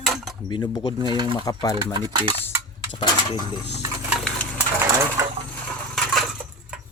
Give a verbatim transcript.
Binubukod nga yung makapal, manipis, saka stainless. Okay.